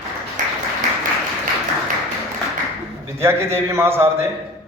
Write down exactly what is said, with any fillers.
विद्या की देवी माँ शारदे